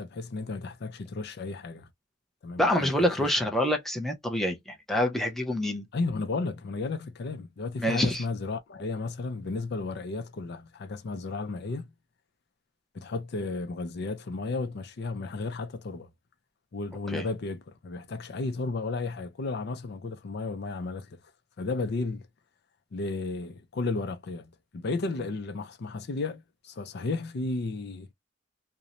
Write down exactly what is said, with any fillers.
بحيث ان انت ما تحتاجش ترش اي حاجه. تمام، لا انا مش بقول لك رش، انا بقول لك سماد طبيعي، يعني ده هتجيبه منين؟ ايوه، ما انا بقول لك، ما انا جاي لك في الكلام دلوقتي. في حاجه ماشي. اسمها زراعه مائيه مثلا، بالنسبه للورقيات كلها في حاجه اسمها الزراعه المائيه. بتحط مغذيات في الميه وتمشيها من غير حتى تربه، وال- اوكي. والنبات بيكبر، ما بيحتاجش اي تربه ولا اي حاجه، كل العناصر موجوده في الميه والميه عماله تلف. فده بديل لكل الورقيات. بقيه ال- المحاصيل دي ص- صحيح في